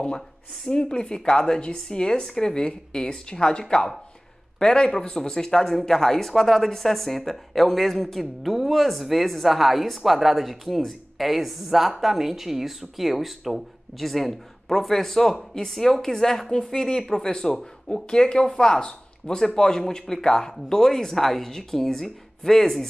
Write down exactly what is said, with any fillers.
forma simplificada de se escrever este radical. Espera aí, professor, você está dizendo que a raiz quadrada de sessenta é o mesmo que duas vezes a raiz quadrada de quinze? É exatamente isso que eu estou dizendo. Professor, e se eu quiser conferir, professor, o que que eu faço? Você pode multiplicar dois raiz de quinze vezes